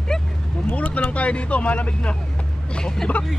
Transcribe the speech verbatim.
Mamulot na lang tayo dito, malamig na. Oh, diba?